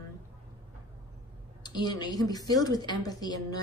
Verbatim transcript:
You know, you can be filled with empathy and